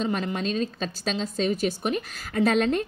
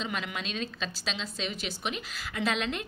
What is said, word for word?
మన మనీని ఖచ్చితంగా సేవ్ చేసుకొని అండ్ అలానే